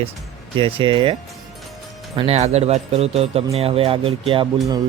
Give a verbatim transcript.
જે છે એ. અને આગળ વાત કરું તો તમને હવે આગળ કે આ બુલનો